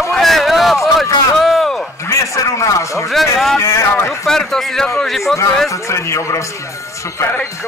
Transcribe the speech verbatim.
dvě sedmnáct. Dobře, super, to si zaslouží potlesk. Cení obrovský, super.